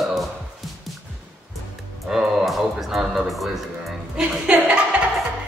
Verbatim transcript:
Uh-oh. Oh, I hope it's not another glizzy. I ain't like that.